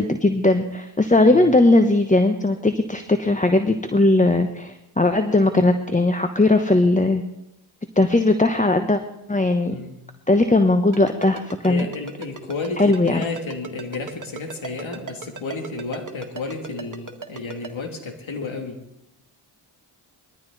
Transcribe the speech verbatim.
جدا. بس غالبا ده اللذيذ، يعني انت لما تيجي تفتكر الحاجات دي تقول آه، على قد ما كانت يعني حقيرة في ال- في التنفيذ بتاعها، على قد ما يعني ده اللي كان موجود وقتها فكان هي ال- الكواليتي حلو يعني. بتاعت ال- الجرافيكس كانت سيئة، بس كواليتي الوقت كواليتي ال... يعني الفايبس كانت حلوة قوي.